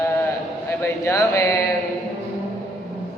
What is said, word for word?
Uh, I buy jam and